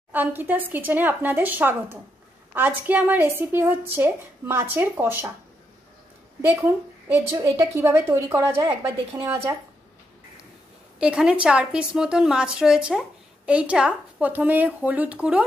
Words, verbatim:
अंकितास किचेने आपनादेर स्वागत। आज के आमार रेसिपि होच्छे माछेर कषा। देखुन एटा किभाबे तैरी करा जाय एकबार देखे नेওয়া যাক। एखाने चार पिस मतन माछ रयेछे। एइटा प्रथमे हलुद गुঁড়ो